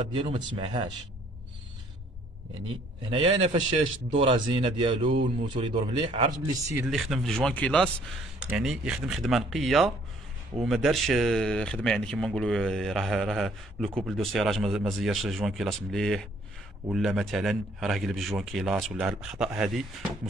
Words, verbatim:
ديالو ما تسمعهاش. يعني هنايا انا فاش شفت الدوره زينه ديالو والموتور يدور مليح، عرفت بلي السيد اللي خدم في الجوان كيلاس يعني يخدم خدمه نقيه وما دارش خدمه يعني كيما نقولوا راه راه لو كوبل دو سيراج ما زيرش الجوان كيلاس مليح، ولا مثلا راه قلب الجوان كيلاس، ولا الاخطاء هذه